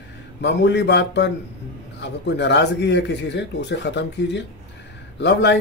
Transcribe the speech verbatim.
मामूली बात पर अगर कोई नाराजगी है किसी से तो उसे खत्म कीजिए। Love life